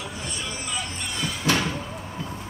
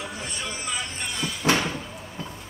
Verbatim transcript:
(no speech)